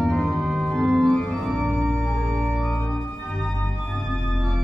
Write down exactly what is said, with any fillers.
(no speech)